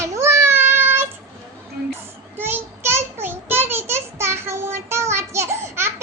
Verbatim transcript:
and watch. Twinkle, twinkle, little star, how water, what